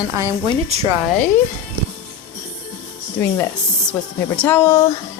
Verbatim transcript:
And I am going to try doing this with the paper towel